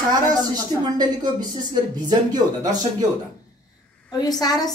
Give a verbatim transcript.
सारा सृष्टि मण्डलीको विशेष गरी भिजन के हो त, दर्शन के हो त? अब यो सारा